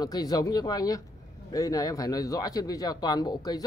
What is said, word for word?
Cây giống nhé các anh nhé. Đây là em phải nói rõ trên video, toàn bộ cây rất